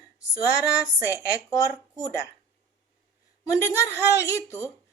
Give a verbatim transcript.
suara seekor kuda. Mendengar hal itu,